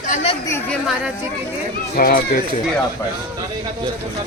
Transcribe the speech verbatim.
अलग दीजिए महाराज जी के लिए। हाँ, कैसे